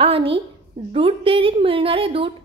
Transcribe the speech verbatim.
आणि दूध डेअरीत मिळणारे दूध